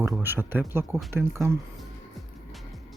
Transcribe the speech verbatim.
Хороша тепла ковтинка.